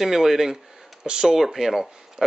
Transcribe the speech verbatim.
simulating a solar panel.